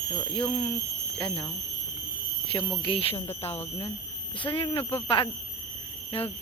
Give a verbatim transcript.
So, yung, ano, fumigation ba tawag nun? Basta yung nagpapag, nag,